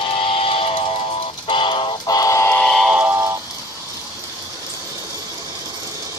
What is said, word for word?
(no speech)